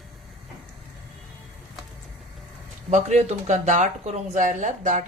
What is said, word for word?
बकऱ्यो तुमकां दाट करूंक जाय जाल्यार दाट